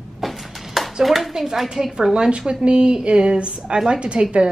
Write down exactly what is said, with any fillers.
So one of the things I take for lunch with me is I like to take the